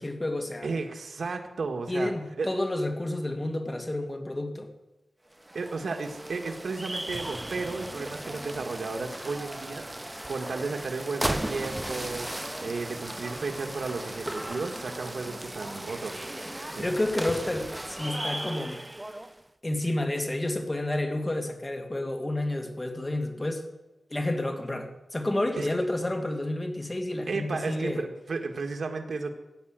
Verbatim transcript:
que el juego sea. Exacto. O Tienen sea, todos los recursos del mundo para hacer un buen producto. O sea, es, es precisamente eso, pero el problema es que las desarrolladoras hoy en día, con tal de sacar el juego a tiempo, eh, de cumplir fechas para los ejecutivos, sacan juegos que están otros. Yo creo que Rockstar sí está como encima de eso. Ellos se pueden dar el lujo de sacar el juego un año después, dos años después, y la gente lo va a comprar. O sea, como ahorita ya lo trazaron para el dos mil veintiséis y la gente Epa, sigue... es que pre- pre- precisamente eso